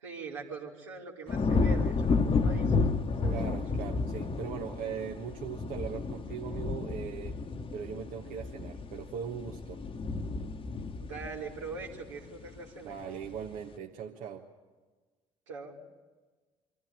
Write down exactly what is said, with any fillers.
Sí, la corrupción es lo que más se ve, de hecho, en otros países. Claro, claro, sí. Pero bueno, eh, mucho gusto al hablar contigo, amigo, eh, pero yo me tengo que ir a cenar, pero fue un gusto. Dale, provecho, que disfrutes la cena. Vale, igualmente. Chao, chao. Chao.